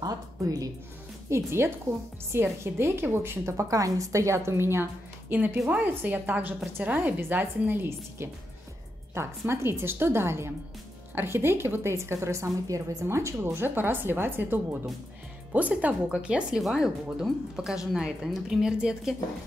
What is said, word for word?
от пыли. И детку. Все орхидейки, в общем-то, пока они стоят у меня и напиваются, я также протираю обязательно листики. Так, смотрите, что далее. Орхидейки, вот эти, которые самые первые замачивала, уже пора сливать эту воду. После того, как я сливаю воду, покажу на этой, например, детке,